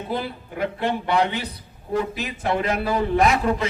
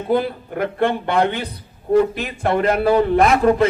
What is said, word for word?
एकूण रक्कम बावीस कोटी चौऱ्याण्णव लाख रुपये